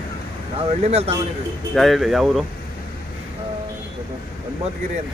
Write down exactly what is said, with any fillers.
ನಾವು ಹಳ್ಳಿ ಮೇಲೆ ತಾಮನಿ ಯಾವ ಯಾವ ಊರು? ಹನುಮಂತಗಿರಿ ಅಂತ.